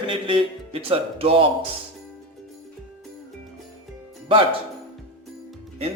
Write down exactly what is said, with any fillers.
Definitely it's a dogs. But in